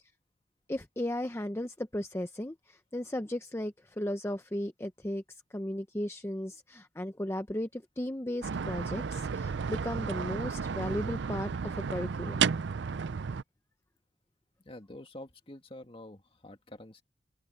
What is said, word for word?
If A I handles the processing, then subjects like philosophy, ethics, communications, and collaborative team based projects become the most valuable part of a curriculum. Yeah, those soft skills are now hard currency.